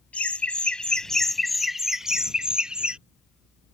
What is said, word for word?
(no speech)